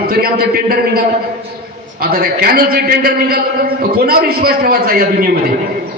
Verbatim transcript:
तरी आमचं टेंडर निघालं. आता त्या कॅनलचं टेंडर निघालं तर कोणावर विश्वास ठेवायचा या दुनियेमध्ये?